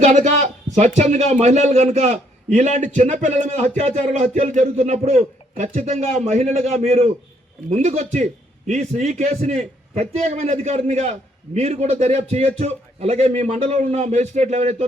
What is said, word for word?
కనుక స్వచ్ఛందంగా మహిళలు కనుక ఇలాంటి చిన్నపిల్లల మీద అత్యాచారాలు హత్యలు జరుగుతున్నప్పుడు ఖచ్చితంగా మహిళలుగా మీరు ముందుకొచ్చి ఈ ఈ కేసుని ప్రత్యేకమైన అధికారినిగా మీరు కూడా దర్యాప్తు చేయొచ్చు. అలాగే మీ మండలంలో ఉన్న మేజిస్ట్రేట్లు ఎవరైతే